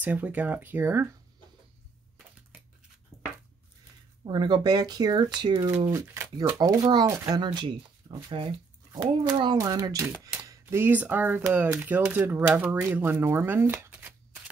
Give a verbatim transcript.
see what we got here. We're going to go back here to your overall energy, okay? Overall energy. These are the Gilded Reverie Lenormand.